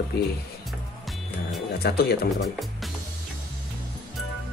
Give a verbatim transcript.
lebih ya, nggak jatuh ya teman-teman.